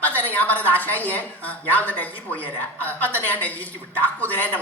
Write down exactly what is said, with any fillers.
അപ്പൊ തന്നെ ഞാൻ പറഞ്ഞത് ആശാനിയെ ഞാൻ ഒന്ന് ഡൽഹി പോയി തരാം അപ്പൊ തന്നെ ഞാൻ ഡൽഹിക്ക് വിട്ടു ആ കുതിരേന്റെ